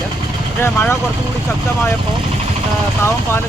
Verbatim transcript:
പക്ഷേ മഴ കുറച്ചും കൂടി ശക്തമായപ്പോൾ കാവം പാലം